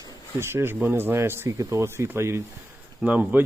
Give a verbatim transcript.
спішиш, бо не знаєш, скільки того світла нам виділять.